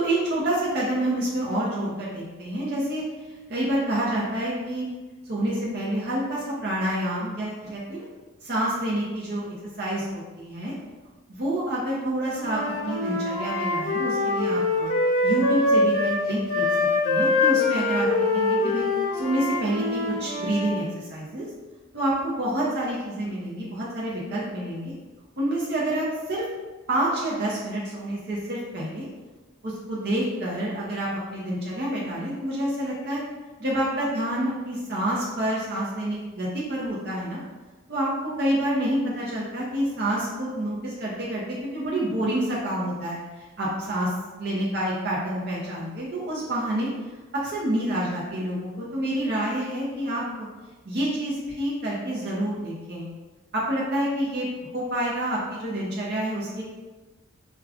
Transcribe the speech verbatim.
तो एक छोटा-सा कदम हम इसमें और जोड़कर देखते हैं। जैसे कई बार कहा जाता है कि सोने से पहले हल्का-सा प्राणायाम या कहते हैं ना साँस लेने की जो एक्सरसाइज़ होती है, वो अगर थोड़ा-सा आप अपनी दिनचर्या में लाएँ, उसके लिए आप यूट्यूब से भी एक लिंक देख सकते हैं कि उसमें अगर आप देखेंगे कि भई सोने से पहले की कुछ ब्रीदिंग एक्सरसाइज़ेज़, तो आपको बहुत सारी चीज़ें मिलेंगी, बहुत सारे विकल्प मिलेंगे। उनमें से अगर आप सिर्फ़ पाँच या दस मिनट सोने से सिर्फ़ पहले उसको देखकर अगर आप अपनी दिनचर्या में डालें, तो मुझे ऐसा लगता है जब आपका ध्यान अपनी साँस पर, साँस लेने की गति पर होता है ना, तो आपको कई बार नहीं पता चलता कि साँस को नोटिस करते-करते, क्योंकि बड़ी बोरिंग सा काम होता है। आप साँस लेने का एक पैटर्न पहचानते, तो उस बहाने अक्सर नींद आ जाती है लोगों को। तो मेरी राय है कि आप ये चीज़ भी करके ज़रूर देखें। आपको लगता है कि ये हो पाएगा आपकी जो दिनचर्या है उसके